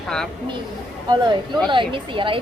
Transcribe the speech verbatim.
ครับมีเอาเลยรูดเลยมีสีอะไร